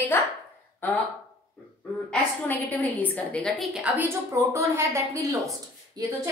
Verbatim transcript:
S to negative release कर देगा, ठीक है। अब ये जो प्रोटॉन है दैट विल लॉस्ट, ये तो